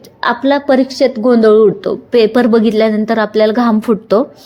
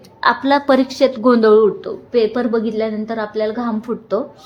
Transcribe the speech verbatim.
आपला परीक्षेत गोंधळ उडतो. पेपर बघितल्यानंतर आपल्याला घाम फुटतो